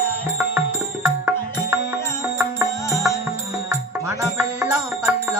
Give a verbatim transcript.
மனமெல்லாம் கல்லாகி